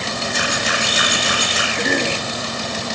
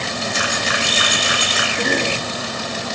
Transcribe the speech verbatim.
(no speech)